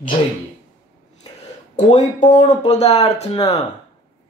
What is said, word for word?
જોઈએ। કોઈ પણ પદાર્થના